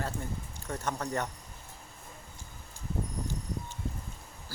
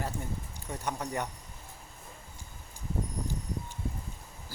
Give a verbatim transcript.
แอดมินเคยทำคนเดียว